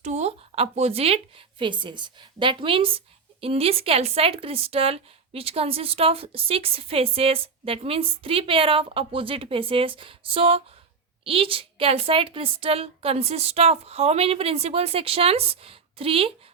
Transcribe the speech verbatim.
two opposite faces. That means in this calcite crystal, which consists of six faces, that means three pair of opposite faces. So each calcite crystal consists of how many principal sections? Three